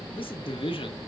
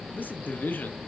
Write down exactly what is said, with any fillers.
This is division.